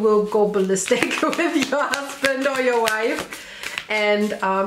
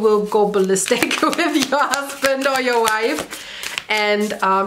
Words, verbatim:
will go ballistic with your husband or your wife. And um,